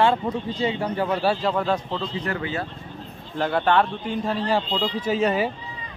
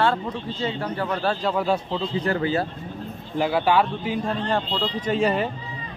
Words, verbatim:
लगातार फोटो खींचे, एकदम जबरदस्त जबरदस्त फोटो खींचे भैया। लगातार दो तीन ठन यहाँ फोटो खिंचैया है।